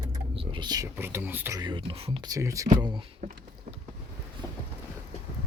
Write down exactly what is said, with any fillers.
Зараз ще продемонструю одну функцію цікаву.